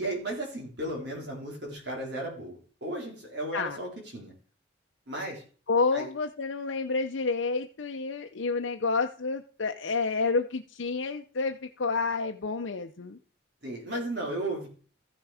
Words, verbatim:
E aí mas assim, pelo menos a música dos caras era boa. Ou a gente ou era Tá. só o que tinha. Mas, Ou aí você não lembra direito e e o negócio ta é era o que tinha, então ficou: "Ah, é bom mesmo". Sim, mas não, eu ouvi